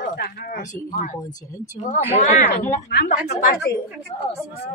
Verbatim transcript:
Asyik himpuan sih, lanjut. Mampu, mampu, mampu,